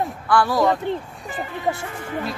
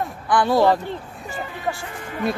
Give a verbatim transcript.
А, ну ладно.